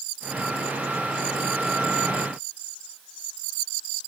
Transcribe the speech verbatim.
(no speech)